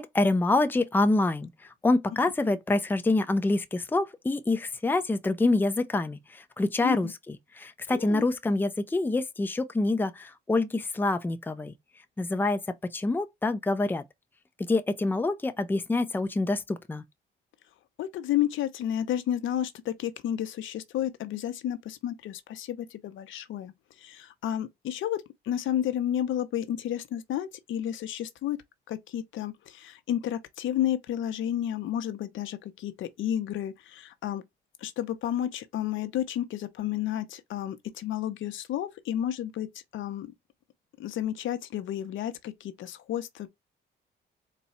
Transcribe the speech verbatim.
Etymology Online. Он показывает происхождение английских слов и их связи с другими языками, включая М, русский. Кстати, на русском языке есть еще книга Ольги Славниковой. Называется «Почему так говорят?», где этимология объясняется очень доступно. Ой, как замечательно! Я даже не знала, что такие книги существуют. Обязательно посмотрю. Спасибо тебе большое. Ам, еще вот, на самом деле, мне было бы интересно знать, или существуют какие-то интерактивные приложения, может быть, даже какие-то игры, ам, чтобы помочь, а, моей доченьке запоминать, ам, этимологию слов и, может быть, ам, замечать или выявлять какие-то сходства.